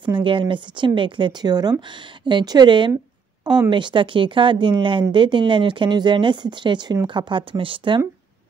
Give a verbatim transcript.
gelmesi için bekletiyorum. Çöreğim on beş dakika dinlendi. Dinlenirken üzerine streç film kapatmıştım.